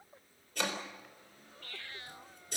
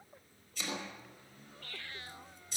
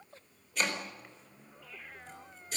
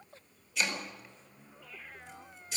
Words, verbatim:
(no speech)